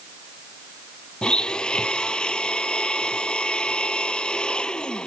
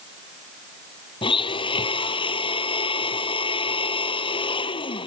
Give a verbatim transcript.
(no speech)